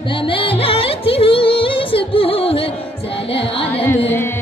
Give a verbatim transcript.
بملأته سبوه زال عالم